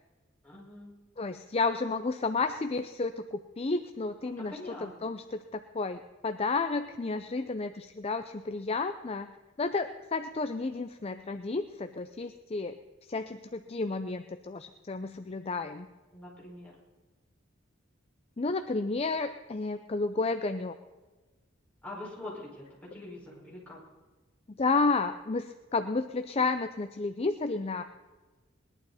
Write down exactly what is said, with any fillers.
Ага. То есть я уже могу сама себе всё это купить, но вот Ну, именно что-то в понятно. дом, что-то такой подарок неожиданный- это всегда очень приятно. Но это, кстати, тоже не единственная традиция. То есть есть и всякие другие моменты тоже, которые мы соблюдаем. Например? Ну, например, э, "Голубой огонёк". А вы смотрите это по телевизору или как? Да, мы с как бы мы включаем это на телевизоре, на